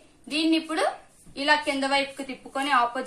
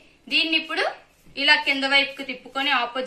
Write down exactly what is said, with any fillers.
దీన్ని ఇప్పుడు ఇలా కింద వైపుకి తిప్పుకొని ఆపోజిట్